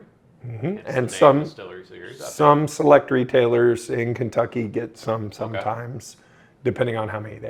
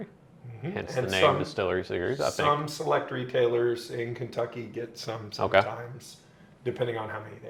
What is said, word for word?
Mm-hmm. Hence and the name some Distillery Series. I some think. select retailers in Kentucky get some sometimes, okay. depending on how many they